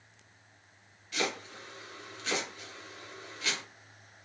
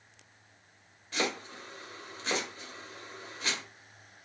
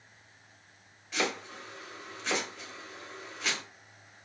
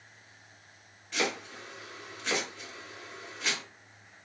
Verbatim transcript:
(no speech)